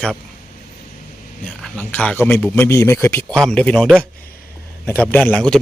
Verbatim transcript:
ครับเนี่ยหลังคาก็ไม่บุบไม่บี้ไม่เคยพลิกคว่ำเด้อพี่น้องเด้อนะครับด้านหลังก็จะ